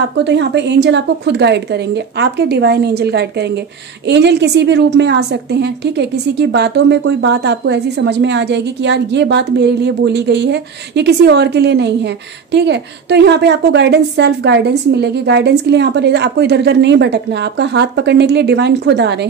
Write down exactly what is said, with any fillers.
आपको तो यहाँ पे एंजल आपको खुद गाइड करेंगे, आपके डिवाइन एंजल गाइड करेंगे। एंजल किसी भी रूप में आ सकते हैं, ठीक है। किसी की बातों में कोई बात आपको ऐसी समझ में आ जाएगी कि यार ये बात मेरे लिए बोली गई है, ये किसी और के लिए नहीं है, ठीक है। तो यहाँ पे आपको गाइडेंस, सेल्फ गाइडेंस मिलेगी। गाइडेंस के लिए यहाँ पर आपको इधर उधर नहीं भटकना, आपका हाथ पकड़ने के लिए डिवाइन खुद आ रहे हैं।